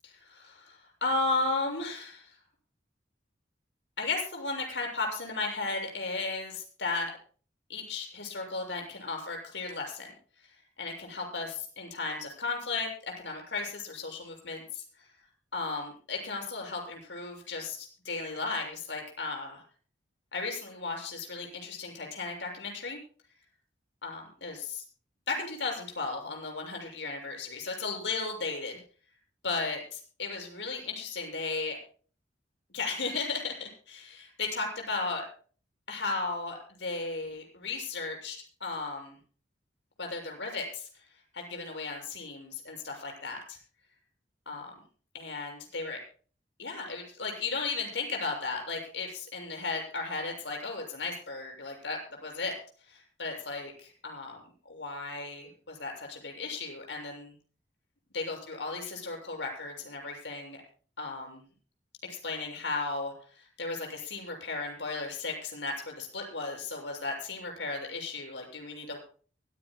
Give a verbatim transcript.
Um, I guess the one that kind of pops into my head is that each historical event can offer a clear lesson, and it can help us in times of conflict, economic crisis, or social movements. Um, it can also help improve just daily lives. Like, uh, I recently watched this really interesting Titanic documentary. Um, it was back in two thousand twelve on the one hundred year anniversary, so it's a little dated, but it was really interesting. They, yeah, they talked about how they researched um, whether the rivets had given away on seams and stuff like that. Um, and they were, yeah, it was like you don't even think about that. Like it's in the head, our head, it's like, oh, it's an iceberg, like that, that was it. But it's like, um, why was that such a big issue? And then they go through all these historical records and everything, um, explaining how there was like a seam repair in boiler six, and that's where the split was. So was that seam repair the issue? Like, do we need to